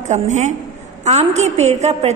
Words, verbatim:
कम है। आम के पेड़ का